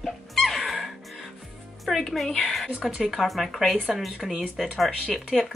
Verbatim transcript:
Frig me. I'm just going to carve my crease and I'm just going to use the Tarte Shape Tape.